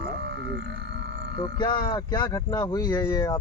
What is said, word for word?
तो क्या क्या घटना हुई है ये आप